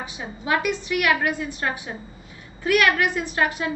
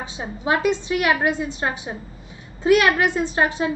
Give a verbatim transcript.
What is three address instruction? Three address instruction